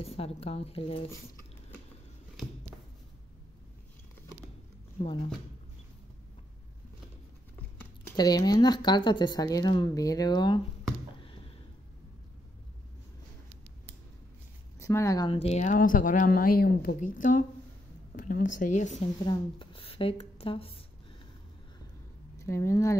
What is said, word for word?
Arcángeles. Bueno, tremendas cartas te salieron, Virgo. Encima la cantidad. Vamos a correr a Maggie un poquito. Ponemos seguir, siempre eran perfectas. Tremenda